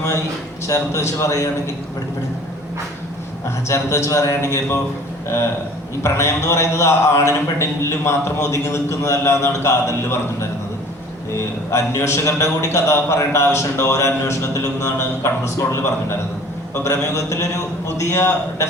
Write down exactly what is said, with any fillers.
ചേർത്ത് വെച്ച് പറയുകയാണെങ്കിൽ ചേർത്ത് വെച്ച് പറയുകയാണെങ്കിൽ ഇപ്പോൾ ഈ പ്രണയം എന്ന് പറയുന്നത് ആണിനും പെണ്ണിനും മാത്രം ഒതുങ്ങി നിൽക്കുന്നതല്ല എന്നാണ് കാതലിൽ പറഞ്ഞിട്ടുണ്ടായിരുന്നത്. അന്വേഷകരുടെ കൂടി കഥ പറയേണ്ട ആവശ്യമുണ്ട് ഓരോ അന്വേഷണത്തിലും എന്നാണ് കണ്ണൂർ സ്കോഡിൽ പറഞ്ഞിട്ടുണ്ടായിരുന്നത്. ഇപ്പൊ ബ്രഹ്മയുഗത്തിലൊരു പുതിയ